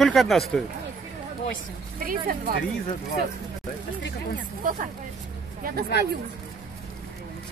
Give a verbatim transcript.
Сколько одна стоит? восемь. три за двадцать. три за двадцать. Сколько? Я достаю.